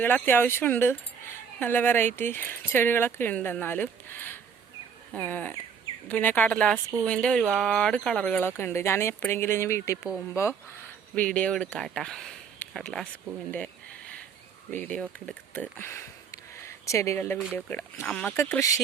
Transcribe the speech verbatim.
ചെടികൾ അത്യാവശ്യമുണ്ട്, നല്ല വെറൈറ്റി ചെടികളൊക്കെ ഉണ്ട്. എന്നാലും പിന്നെ കടലാസ് പൂവിൻ്റെ ഒരുപാട് കളറുകളൊക്കെ ഉണ്ട്. ഞാൻ എപ്പോഴെങ്കിലും ഇനി വീട്ടിൽ പോകുമ്പോൾ വീഡിയോ എടുക്കാട്ടാ, കടലാസ് പൂവിൻ്റെ വീഡിയോ ഒക്കെ എടുത്ത് ചെടികളുടെ വീഡിയോ ഒക്കെ ഇടാം. നമുക്ക് കൃഷി